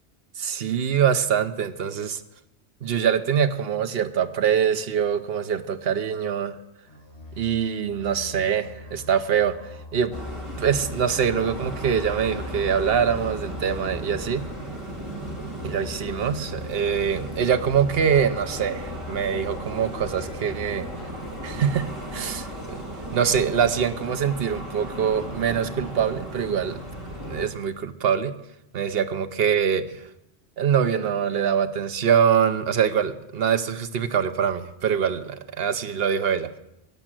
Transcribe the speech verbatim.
Sí, bastante. Entonces, yo ya le tenía como cierto aprecio, como cierto cariño. Y no sé, está feo. Y pues, no sé, luego como que ella me dijo que habláramos del tema y así. Y lo hicimos. Eh, ella como que, no sé, me dijo como cosas que, no sé, la hacían como sentir un poco menos culpable, pero igual es muy culpable. Me decía como que el novio no le daba atención, o sea, igual, nada de esto es justificable para mí, pero igual, así lo dijo ella.